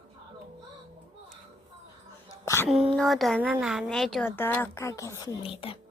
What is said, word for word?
반노도는 안 해주도록 하겠습니다.